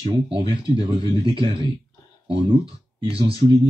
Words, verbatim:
en vertu des revenus déclarés. En outre, ils ont souligné